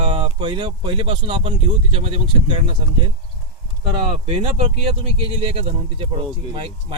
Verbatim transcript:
पहिलं पहिलेपासून आपण घेऊ त्याच्यामध्ये मग शेतकऱ्यांना समजेल. तर बेन प्रक्रिया तुम्ही केलेली आहे का धन्वंतीच्या प्रोडक्टची?